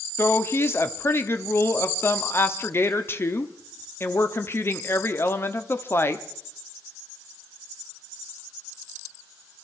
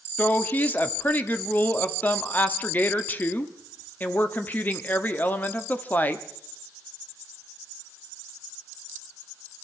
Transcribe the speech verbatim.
So he's a pretty good rule of thumb astrogator too, and we're computing every element of the flight.